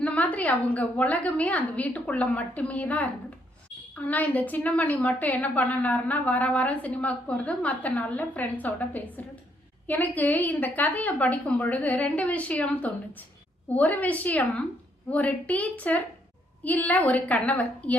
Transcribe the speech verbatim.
இந்த மாதிரி அவங்க உலகமே அந்த வீட்டுக்குள்ளே மட்டுமே தான் இருக்குது. ஆனால் இந்த சின்னமணி மட்டும் என்ன பண்ணினாருன்னா வர வர சினிமாவுக்கு போகிறது, மற்ற நாளில் ஃப்ரெண்ட்ஸோட பேசுகிறது. எனக்கு இந்த கதையை படிக்கும் பொழுது ரெண்டு விஷயம் தோணுச்சு. ஒரு விஷயம், ஒரு டீச்சர் இல்லை ஒரு கணவர்